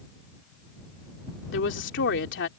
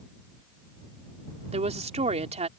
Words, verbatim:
There was a story attached